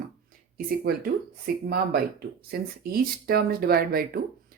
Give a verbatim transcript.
is equal to sigma by two. Since each term is divided by two,